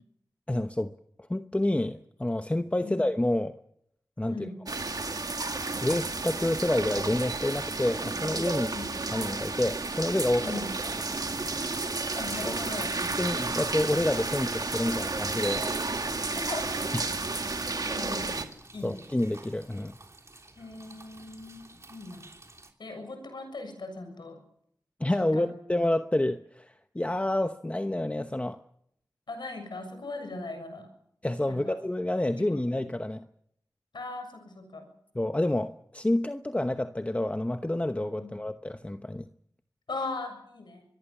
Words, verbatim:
あ、でもそう、ほんとに、あの、先輩世代も、なんていうの、うん。上ふたつ世代ぐらい全然人いなくて、ま、その上にさんにんかいて、その上が多かったみたいな。あ、なるほど。ほんとに部活を俺らで占拠してるみたいな感じで、そう、好きいいね。にできる。うん。へえ、いいな。え、おごってもらったりした？ちゃんと。いや、おごっかてもらったり、いや、ないのよね、その、あ、ないか、そこまでじゃないかな。いや、そう、部活がね、じゅうにんいないからね。ああ、そっかそっか。そう、あ、でも、新歓とかはなかったけど、あの、マクドナルドおごってもらったよ、先輩に。ああ、いいね。